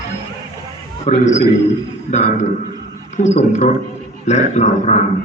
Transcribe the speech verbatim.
ฤาษีดาบทผู้สมรสและเหล่าพราหมณ์